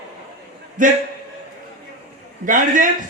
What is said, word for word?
The guardians